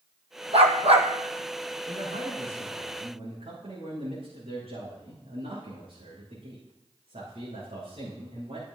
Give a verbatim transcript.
Well, that happened sometime when the company were in the midst of their jolly. A knocking was heard at the gate. Safie left off singing and went